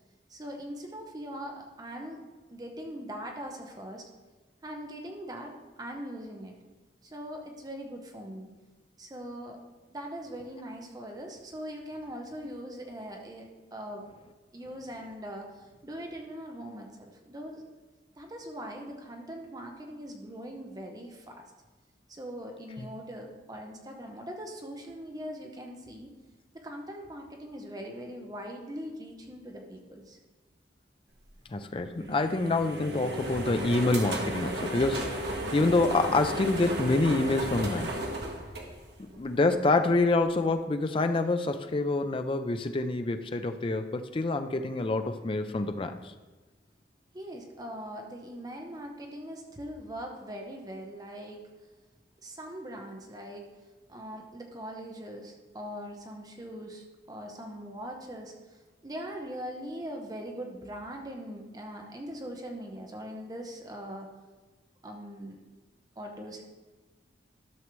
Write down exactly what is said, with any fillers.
So instead of you are, I'm getting that as a first, I'm getting that, I'm using it. So it's very good for me. So that is very nice for this. So you can also use uh, it, uh, use and uh, do it in your home itself. Those that is why the content marketing is growing very fast. So in YouTube or Instagram, what are the social medias you can see? The content marketing is very very widely reaching to the peoples. That's great. I think now we can talk about the email marketing also, because even though I I still get many emails from them, does that really also work? Because I never subscribe or never visit any website of theirs, but still I'm getting a lot of mail from the brands. Yes, uh, the email marketing is still work very well. Like some brands, like um, the colleges or some shoes or some watches, they are really a very good brand in uh, in the social medias or in this uh, um what to say